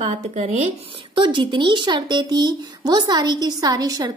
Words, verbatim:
बात करें तो जितनी शर्तें थी वो सारी की सारी शर्तें